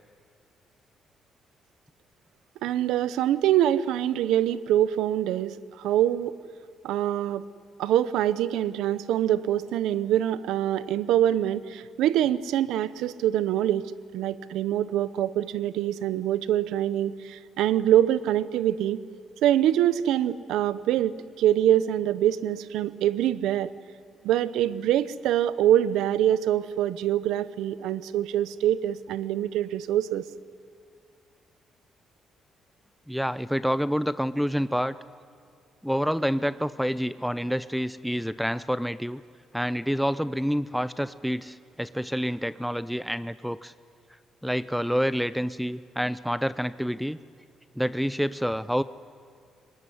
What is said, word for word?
And uh, something I find really profound is how uh, how five G can transform the personal enviro- uh, empowerment with the instant access to the knowledge, like remote work opportunities and virtual training and global connectivity. So individuals can uh, build careers and the business from everywhere, but it breaks the old barriers of uh, geography and social status and limited resources. Yeah, if I talk about the conclusion part, overall the impact of five G on industries is transformative and it is also bringing faster speeds, especially in technology and networks, like uh, lower latency and smarter connectivity that reshapes uh, how